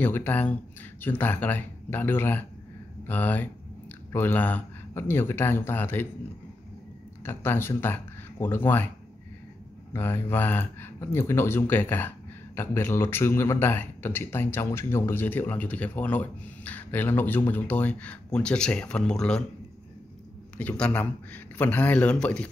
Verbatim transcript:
nhiều cái trang xuyên tạc ở đây đã đưa ra. Đấy. Rồi là rất nhiều cái trang chúng ta thấy các trang xuyên tạc của nước ngoài. Đấy. Và rất nhiều cái nội dung, kể cả đặc biệt là luật sư Nguyễn Văn Đài, Trần Sĩ Tanh trong Sinh Hùng được giới thiệu làm chủ tịch thành phố Hà Nội. Đấy là nội dung mà chúng tôi muốn chia sẻ phần một lớn để chúng ta nắm. Cái phần hai lớn vậy thì